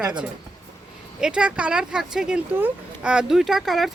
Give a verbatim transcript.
আছে। এটা কালার থাকছে কিন্তু দুইটা কালার